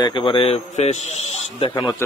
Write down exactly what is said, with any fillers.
একেবারে ফ্রেশ দেখানো হচ্ছে।